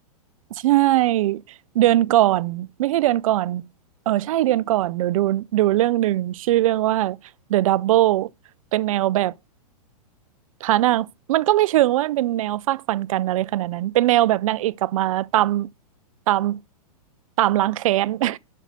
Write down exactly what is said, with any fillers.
ใช่เดือนก่อนไม่ใช่เดือนก่อนเออใช่เดือนก่อนหนูดูดูเรื่องหนึ่งชื่อเรื่องว่า The Double เป็นแนวแบบพานางมันก็ไม่เชิงว่าเป็นแนวฟาดฟันกันอะไรขนาดนั้นเป็นแนวแบบนางเอกกลับมาตามตามตามล้างแค้น